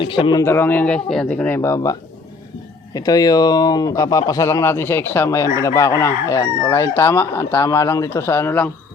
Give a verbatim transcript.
Exam ng dalawang yan guys, kaya hindi ko na yung bababa. Ito yung kapapasa lang natin sa exam, ayan, binaba ko na. Ayan, wala yung tama, ang tama lang dito sa ano lang.